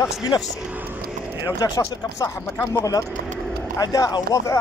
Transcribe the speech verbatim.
شخص بنفسه، يعني لو جاك شخص يركب صح بمكان مغلق أداء أو وضع